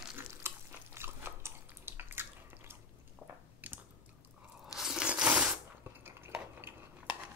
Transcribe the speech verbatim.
(no speech)